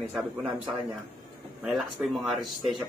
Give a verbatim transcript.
Sabi po namin sa kanya, malalakas po yung mga resistensya